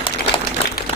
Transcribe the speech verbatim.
(no speech)